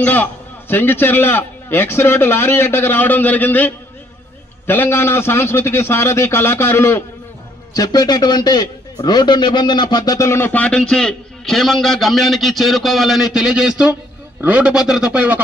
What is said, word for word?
Chengicherla X road lorry అడ్డకు రావడం జరిగింది. తెలంగాణ సాంస్కృతిక సారథి కళాకారులు చెప్పేటటువంటి రోడ్డు నిబంధన పద్ధతులను పాటించి క్షేమంగా గమ్యానికి చేరుకోవాలని తెలియజేస్తూ రోడ్డు భద్రతపై ఒక